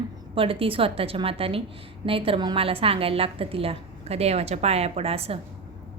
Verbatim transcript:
पडती स्वतःच्या माताने, नाहीतर मग मला सांगायला लागतं तिला का देवाच्या पाया पडा असं.